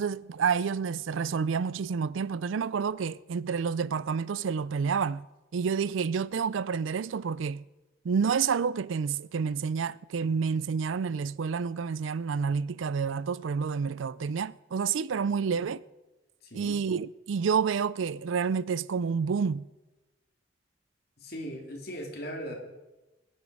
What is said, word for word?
a ellos les resolvía muchísimo tiempo. Entonces yo me acuerdo que entre los departamentos se lo peleaban. Y yo dije, yo tengo que aprender esto porque no es algo que, te ens- que me enseña, que me enseñaron en la escuela, nunca me enseñaron analítica de datos, por ejemplo, de mercadotecnia. O sea, sí, pero muy leve. Sí, Y, y yo veo que realmente es como un boom. sí, sí, es que la verdad.